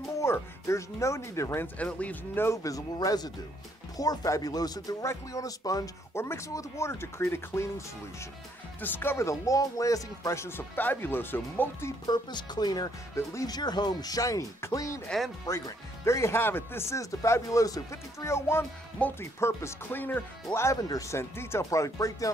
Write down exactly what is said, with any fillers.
more. There's no need to rinse and it leaves no visible residue. Pour Fabuloso directly on a sponge or mix it with water to create a cleaning solution. Discover the long-lasting freshness of Fabuloso multi-purpose cleaner that leaves your home shiny, clean, and fragrant. There you have it. This is the Fabuloso fifty-three oh one multi-purpose cleaner lavender scent detail product breakdown.